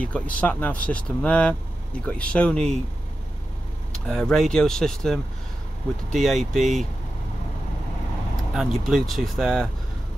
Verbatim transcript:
You've got your sat nav system there. You've got your Sony uh, radio system with the D A B and your Bluetooth there.